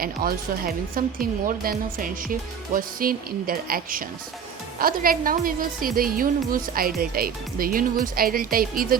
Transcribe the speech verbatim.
and also having something more than a friendship was seen in their actions. After that, now we will see the Yoon Woo's ideal type. The Yoon Woo's ideal type is a